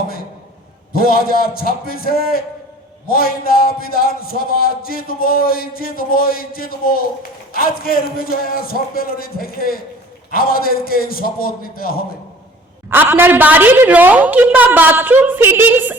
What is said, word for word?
দু হাজার ছাব্বিশে ময়না বিধানসভা জিতবই জিতবই জিতব। আজকের বিজয়া সম্মেলনী থেকে আমাদেরকে শপথ নিতে হবে। আপনার বাড়ির রং কিংবা বাথরুম ফিটিংস